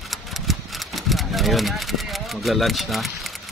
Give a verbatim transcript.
Ngayon, magla-lunch na.